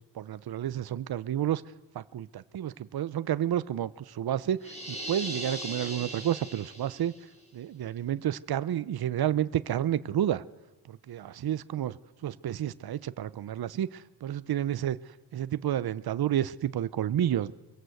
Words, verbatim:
por naturaleza son carnívoros facultativos, que pueden, son carnívoros como su base y pueden llegar a comer alguna otra cosa, pero su base de, de alimento es carne y generalmente carne cruda, porque así es como su especie está hecha para comerla así, por eso tienen ese, ese tipo de dentadura y ese tipo de colmillos.